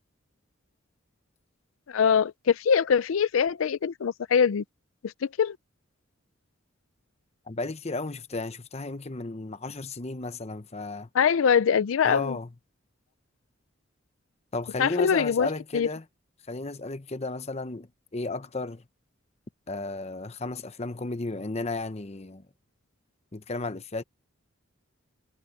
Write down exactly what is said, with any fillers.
اه كان في كان في في ايه تاني تاني في المسرحية دي تفتكر؟ بقالي كتير قوي شفتها، يعني شفتها يمكن من عشر سنين مثلا ف ايوه دي قديمة قوي. اه. طب مش خليني عارفة ليه ما مثلا بيجيبوهاش اسألك كتير. كده، خليني اسألك كده مثلا، ايه اكتر آه خمس افلام كوميدي، بما اننا يعني نتكلم عن الافيهات.